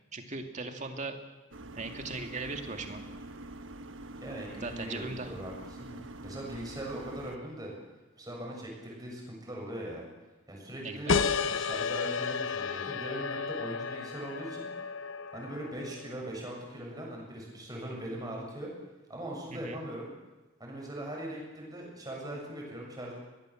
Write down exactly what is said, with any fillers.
Çünkü telefonda en kötüne gelebilir ki başıma. Yani zaten cebimde. Mesela bilgisayarda o kadar öldüm de mesela bana çektirdiği sıkıntılar oluyor ya. Yani sürekli şarj aletleri de oyuncu bilgisayar olduğu için hani böyle beş kilo, beş altı kilo falan hani birisi bir sırada belimi ağrıtıyor. Ama onsuz da yapamıyorum. Hani mesela her yere gittiğimde şarj aletimi götürüyorum. Şarj